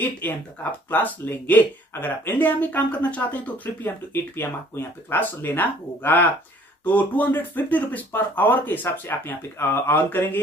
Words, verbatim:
Eight A M तक आप class लेंगे। अगर आप इंडिया में काम करना चाहते हैं तो three P M to eight P M आपको यहाँ पे क्लास लेना होगा। तो two hundred fifty rupees per hour के हिसाब से आप यहाँ पे अर्न करेंगे।